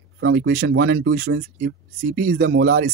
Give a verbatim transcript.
from equation one and two students, if Cp is the molar